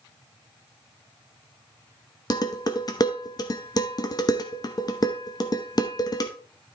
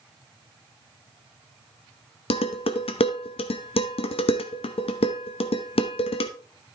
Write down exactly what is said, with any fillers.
(no speech)